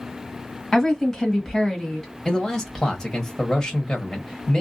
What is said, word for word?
Everything can be parodied. In the last plots against the Russian government,